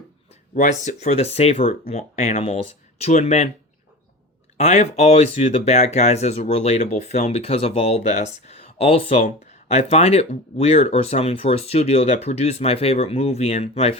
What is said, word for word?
right, for the safer animals. To admit, I have always viewed The Bad Guys as a relatable film because of all this. Also, I find it weird or something for a studio that produced my favorite movie and my